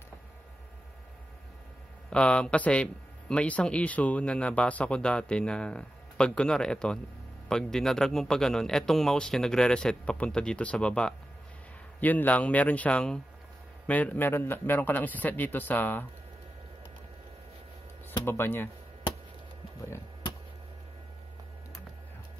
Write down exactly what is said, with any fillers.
Um, kasi may isang issue na nabasa ko dati na pag kunwari ito, pag dinadrag mo pa ganun, etong mouse niya nagre-reset papunta dito sa baba. Yun lang, meron siyang mer meron meron ka lang i-set dito sa sa baba niya. Ba yan?